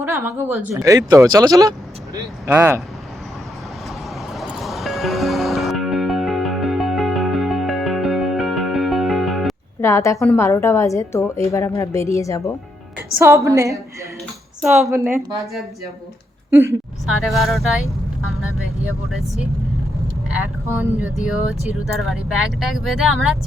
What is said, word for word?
ওরা আমাকে বলছে এই তো চলো চলো হ্যাঁ রাত এখন বারোটা বাজে তো এবার আমরা বেরিয়ে যাব স্বপ্নে স্বপ্নে বাজার যাব সাড়ে বারোটায় আমরা বেরিয়ে পড়েছি এখন যদিও চিরুদার বাড়ি ব্যাগ ট্যাগ বেঁধে আমরা